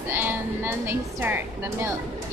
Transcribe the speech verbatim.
and then they start the milk.